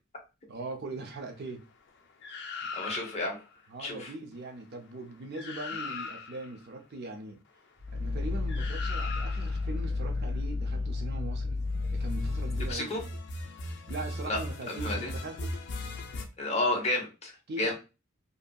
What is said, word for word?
اه كل ده في حلقتين. أبقى أشوفه يا عم. اه شوف. لذيذ يعني. طب بالنسبه بقى للافلام اتفرجت يعني، انا تقريبا ما بتفرجش على اخر فيلم اتفرجت عليه دخلته سينما مصري، ده كان من فتره كبيره قوي. سيكو؟ لا الصراحه لا ما قبل ما دخلتوش، دي. دخلته اه جامد احكي لي. جامد.